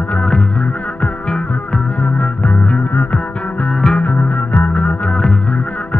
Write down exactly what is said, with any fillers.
(no speech)